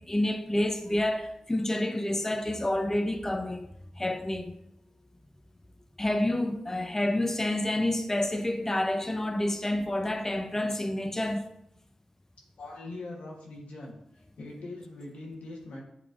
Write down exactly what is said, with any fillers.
in a place where futuric research is already coming happening. Have you uh, have you sensed any specific direction or distance for the temporal signature? Only a rough region. It is within this